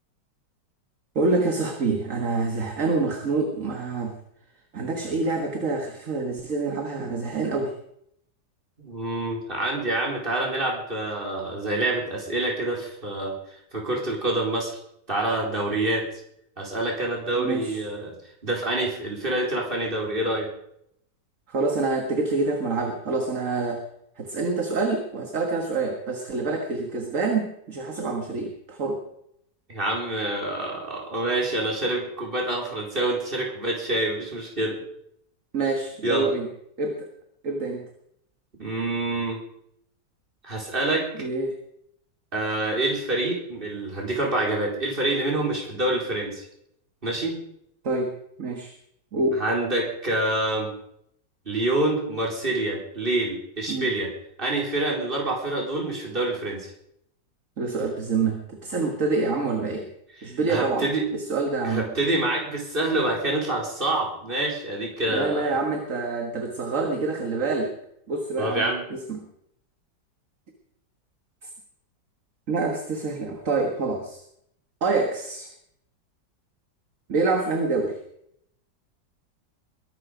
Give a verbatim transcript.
بقول لك يا صاحبي، انا زهقان ومخنوق. ما ما عندكش اي لعبه كده خفيفه لذيذه نلعبها؟ انا زهقان قوي. مم. عندي يا عم، تعالى نلعب آه، زي لعبة أسئلة كده في آه، في كرة القدم مثلا. تعالى دوريات. أسألك أنا الدوري ماشي. آه، ده في أنهي الفرقة دي بتلعب في أنهي دوري، إيه رأيك؟ خلاص، انا انت جيت لي كده في ملعبي. خلاص، انا هتسالني انت سؤال وهسالك انا سؤال، بس خلي بالك الكسبان مش هيحاسب على المشاريع، انت حر. يا عم آه، ماشي، أنا شارب كوباية قهوة فرنساوي وأنت شارب كوباية شاي، مفيش مشكلة. ماشي، يلا يلا. بينا. ابدا. ابدا انت. مم. هسألك ايه؟ آه، إيه الفريق ال- هديك أربع إجابات، إيه الفريق اللي منهم مش في الدوري الفرنسي؟ ماشي. طيب ماشي، قول. عندك آه، ليون، مارسيليا، ليل، اشبيليا. انهي فرقه من الاربع فرق دول مش في الدوري الفرنسي؟ ده سؤال بالذمه؟ انت بتسال مبتدئ يا عم ولا ايه؟ اشبيليا طبعا، ايه هبتدي السؤال ده يا عم؟ هبتدي معاك بالسهل وبعد كده نطلع بالصعب، ماشي اديك لا لا كده. يا عم، انت انت بتصغرني كده، خلي بالك. بص بقى يا طب يا عم، عم. اسمع. لا بس ده سهل أوي. طيب خلاص. اياكس بيلعب في انهي دوري؟